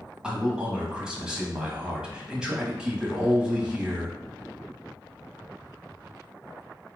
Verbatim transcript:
I will honor Christmas in my heart and try to keep it all the year.